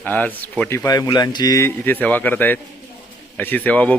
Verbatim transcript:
आज forty five मुलांची इथे सेवा करत आहेत. अशी सेवा बघ